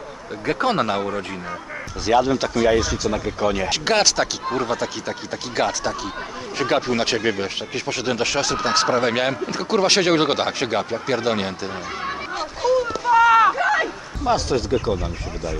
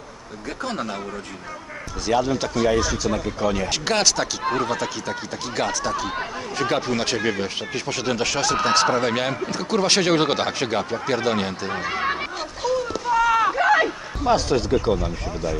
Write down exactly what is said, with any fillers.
Gekona na urodziny. Zjadłem taką jajecznicę na gekonie. Gad taki, kurwa, taki, taki, taki gad, taki. Się gapił na ciebie, wiesz. Kiedyś poszedłem do siostry, tak sprawę miałem. Tylko kurwa siedział i tylko tak się gapił, jak pierdolnięty. No. Kurwa! Mas coś z gekona, mi się wydaje.